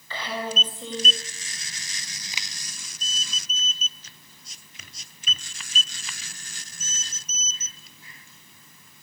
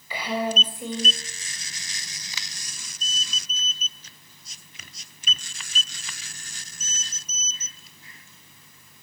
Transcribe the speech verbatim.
currency,